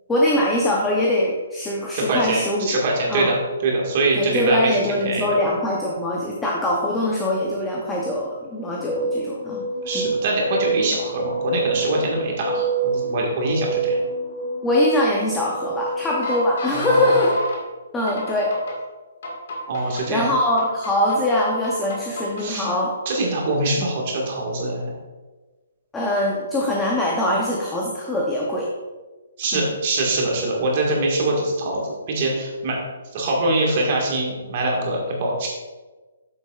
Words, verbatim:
国内买一小盒也得十十块十五，十块钱，对的对的，所以这里外面也就你说两块九毛九，打搞活动的时候也就两块九毛九这种的。是，但两块九一小盒嘛，国内可能十块钱那么一大盒，我我印象是这样。我印象也是小盒吧，差不多吧。嗯，对。哦，是这样。然后桃子呀，我比较喜欢吃水蜜桃。这里哪我没吃到好吃的桃子。呃，就很难买到，而且桃子特别贵。是是是的，是的，我在这没吃过这次桃子，并且买好不容易狠下心买两个也不好吃。